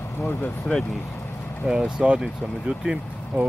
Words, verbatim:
možda srednjih sadnica. Međutim,